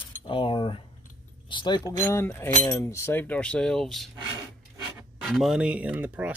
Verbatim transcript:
our staple gun and saved ourselves money in the process.